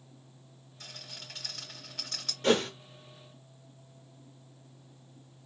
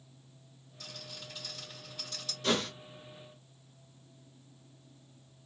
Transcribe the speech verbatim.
(no speech)